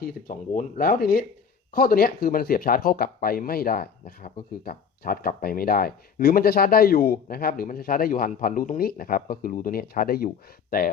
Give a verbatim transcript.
ที่สิบสองโวลต์แล้วทีนี้ข้อตัวนี้คือมันเสียบชาร์จเข้ากลับไปไม่ได้นะครับก็คือกลับชาร์จกลับไปไม่ได้หรือมันจะชาร์จได้อยู่นะครับหรือมันจะชาร์จได้อยู่หันผ่านรูตรงนี้นะครับก็คือรูตัวนี้ชาร์จได้อยู่แต่